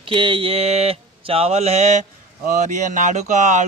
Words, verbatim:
कि ये चावल है और ये नाड़ू का